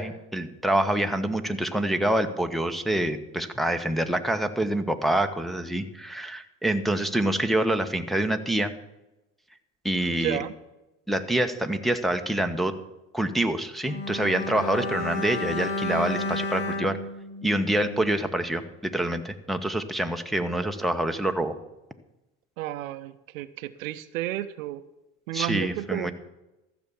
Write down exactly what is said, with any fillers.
Él trabaja viajando mucho, entonces cuando llegaba el pollo se, pues, a defender la casa pues de mi papá, cosas así. Entonces tuvimos que llevarlo a la finca de una tía Ya. y la tía, está, mi tía estaba alquilando cultivos, ¿sí? Entonces habían trabajadores, pero no eran de ella, ella alquilaba el espacio para cultivar. Y un día el pollo desapareció, literalmente. Nosotros sospechamos que uno de esos trabajadores se lo robó. Ay, qué, qué triste eso. Me imagino Sí, que fue muy... tú